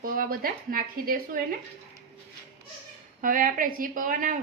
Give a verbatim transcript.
પૌવા બધા નાખી દેશું એને। હવે આપણે જે પૌવાના